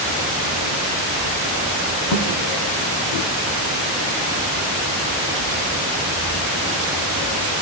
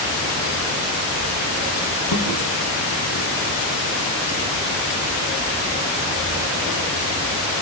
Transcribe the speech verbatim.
(no speech)